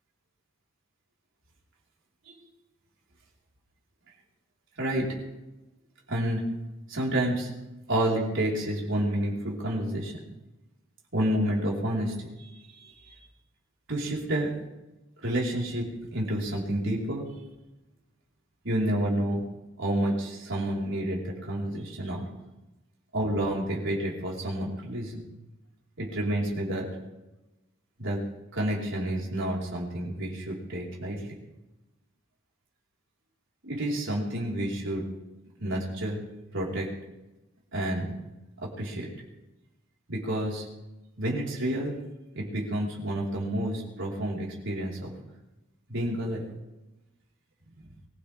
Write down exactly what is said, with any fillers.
Right. And sometimes all it takes is one meaningful conversation, one moment of honesty, to shift a relationship into something deeper. You never know how much someone needed that conversation or how long they waited for someone to listen. It reminds me that the connection is not something we should take lightly. It is something we should nurture, protect, and appreciate. Because when it's real, it becomes one of the most profound experience of being alive.